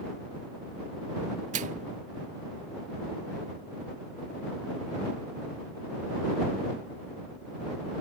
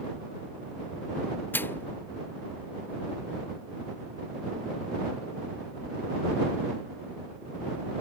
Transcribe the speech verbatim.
(no speech)